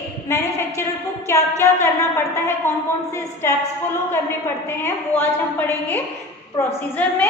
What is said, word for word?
Manufacturer को क्या क्या करना पड़ता है, कौन कौन से स्टेप्स फॉलो करने पड़ते हैं, वो आज हम पढ़ेंगे प्रोसीजर में।